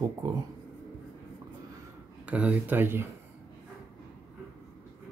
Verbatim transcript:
poco cada detalle.